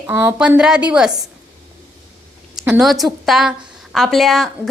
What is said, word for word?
पंधरा दिवस न चुकता आपल्या